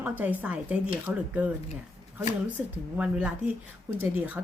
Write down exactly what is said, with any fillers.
เอาใจใส่ใจดีเขาเหลือเกินเนี่ยเขายังรู้สึกถึงวันเวลาที่คุณใจดีเขา